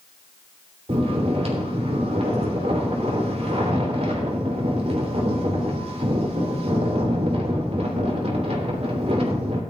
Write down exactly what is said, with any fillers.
(no speech)